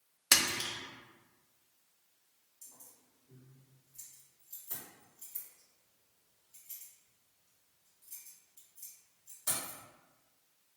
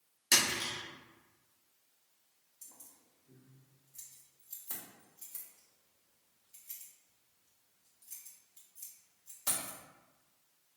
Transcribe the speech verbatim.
(no speech)